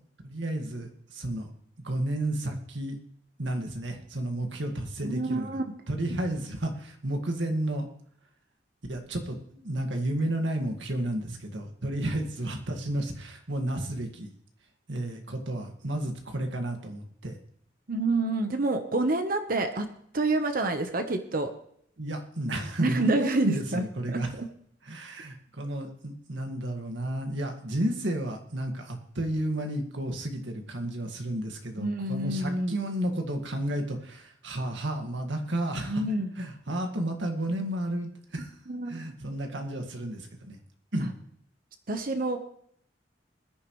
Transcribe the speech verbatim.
とりあえずそのごねん先なんですね。その目標達成できるのが、とりあえずは目前の、いやちょっとなんか夢のない目標なんですけど、とりあえず私のもうなすべき、えーことはまずこれかなと思って、うん、でもごねんなんてあっという間じゃないですか、きっと。いや長いですね、これが。このなんだろうな、いや人生はなんかあっという間にこう過ぎてる感じはするんですけど、この借金のことを考えると、はあはあまだか、ああとまたごねんもあるそんな感じはするんですけどね。私も